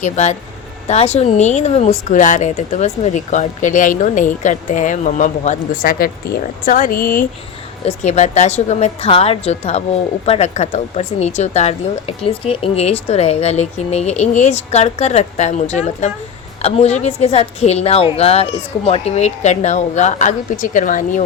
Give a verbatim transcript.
के बाद ताश वो नींद में मुस्कुरा रहे थे, तो बस मैं रिकॉर्ड कर लिया। आई नो नहीं करते हैं, मम्मा बहुत गुस्सा करती है, बट सॉरी। उसके बाद ताशु का मैं थार जो था वो ऊपर रखा था, ऊपर से नीचे उतार दी हूँ, एटलीस्ट ये इंगेज तो रहेगा। लेकिन नहीं, ये इंगेज कर कर रखता है मुझे, मतलब अब मुझे भी इसके साथ खेलना होगा, इसको मोटिवेट करना होगा, आगे पीछे करवानी होगी।